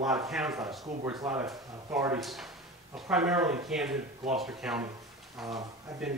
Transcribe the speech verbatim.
A lot of towns, a lot of school boards, a lot of authorities, uh, primarily in Camden, Gloucester County. Uh, I've been